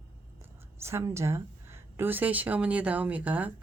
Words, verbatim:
삼 장 루세 시어머니 나오미가